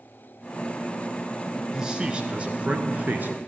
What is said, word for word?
Deceased has a friendly face.